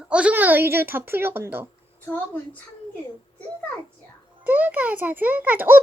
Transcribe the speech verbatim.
어 잠깐만 나 이제 다 풀려간다. 저건 참교육 들어가자. 들어가자 들어가자. 어